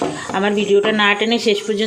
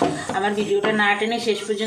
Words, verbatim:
আমার ভিডিওটা না টেনে শেষ পর্যন্ত